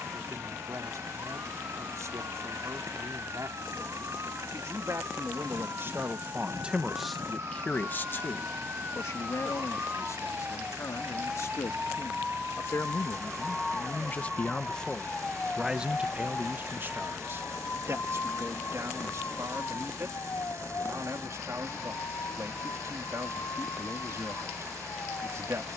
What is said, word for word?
Looking like glass ahead on the skip center, three and back. She drew back from the window like a startled fawn, timorous yet curious too, for she read Elena's footsteps, then turned and stood between them. A fair moonlit evening, the moon just beyond the full, rising to pale the eastern stars. Depths would go down as far beneath it as Mount Everest towers above it, lay fifteen thousand feet below the zero. Its depths